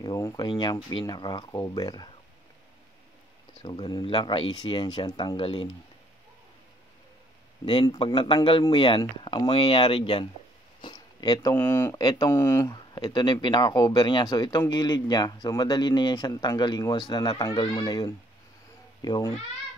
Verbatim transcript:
yung kanyang pinaka cover. So ganun lang ka-easy yan siyang tanggalin. Then pag natanggal mo yan, ang mangyayari dyan, itong itong ito na yung pinaka cover niya. So itong gilid niya, so madali na yan siyang tanggalin once na natanggal mo na yun. Yung